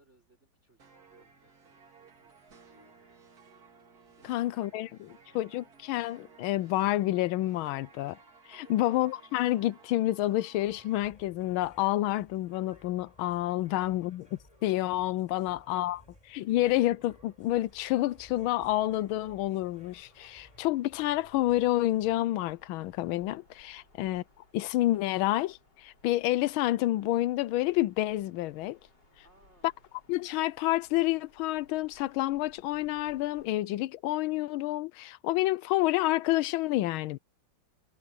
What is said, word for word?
Kanka benim çocukken e, Barbie'lerim vardı. Babam her gittiğimiz alışveriş merkezinde ağlardım, bana bunu al, ben bunu istiyorum, bana al. Yere yatıp böyle çığlık çığlığa ağladığım olurmuş. Çok bir tane favori oyuncağım var kanka benim. E, ismi Neray. Bir elli santim boyunda böyle bir bez bebek. Ben çay partileri yapardım, saklambaç oynardım, evcilik oynuyordum. O benim favori arkadaşımdı yani.